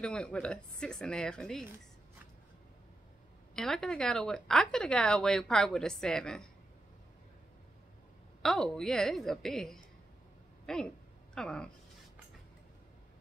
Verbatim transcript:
I went with a six and a half in these. And I could have got away. I could have got away probably with a seven. Oh, yeah, these are big. Dang. Hold on.